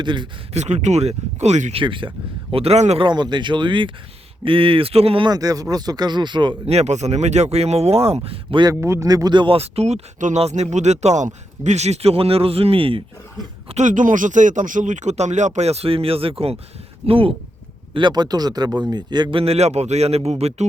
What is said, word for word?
фізкультури, колись вчився. От реально грамотний чоловік. І з того моменту я просто кажу, що ні, пацани, ми дякуємо вам, бо як не буде вас тут, то нас не буде там. Більшість цього не розуміють. Хтось думав, що це я там Шелудько там ляпає своїм язиком. Ну, ляпати теж треба вміти. Якби не ляпав, то я не був би тут.